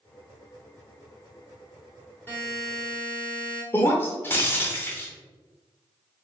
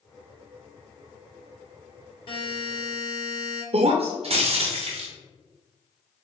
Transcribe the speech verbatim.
Whoops!